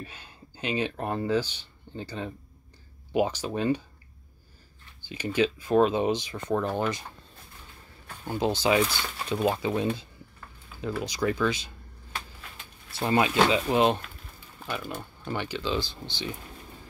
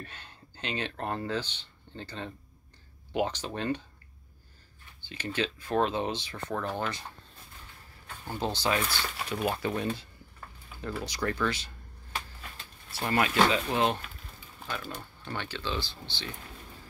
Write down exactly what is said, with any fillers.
hang it on this, and it kind of blocks the wind. So you can get four of those for four dollars on both sides to block the wind. They're little scrapers. So I might get that. Well, I don't know. I might get those. We'll see.